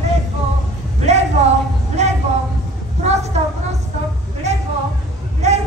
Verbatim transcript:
lewo, w lewo, w lewo, prosto, prosto, w lewo,